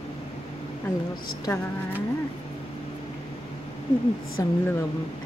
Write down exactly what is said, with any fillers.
a little star, some little